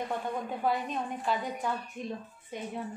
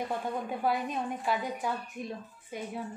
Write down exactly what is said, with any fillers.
কথা বলতে পারিনি, অনেক কাজের চাপ ছিল সেই জন্য।